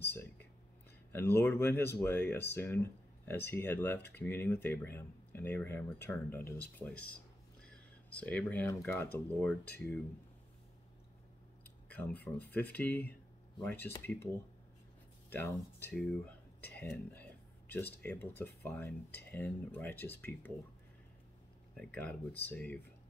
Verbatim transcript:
sake. And the Lord went his way as soon as he had left communing with Abraham, and Abraham returned unto his place. So Abraham got the Lord to come from fifty righteous people down to ten. Just able to find ten righteous people that God would save